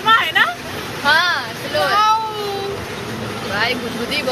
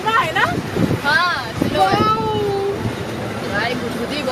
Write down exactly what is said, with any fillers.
है ना? हाँ, भाई गुदगुदी